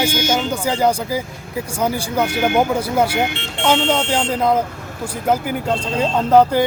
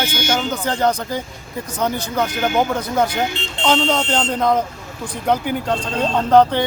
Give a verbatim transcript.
ਸਰਕਾਰਾਂ ਨੂੰ ਦੱਸਿਆ ਜਾ ਸਕੇ ਕਿ ਕਿਸਾਨੀ ਸੰਘਰਸ਼ ਜਿਹੜਾ ਬਹੁਤ ਵੱਡਾ ਸੰਘਰਸ਼ ਹੈ। ਅੰਨਦਾਤਿਆਂ ਦੇ ਨਾਲ ਤੁਸੀਂ ਗਲਤੀ ਨਹੀਂ ਕਰ ਸਕਦੇ। ਅੰਨਦਾਤੇ